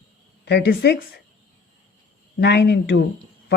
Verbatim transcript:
thirty-six, nine into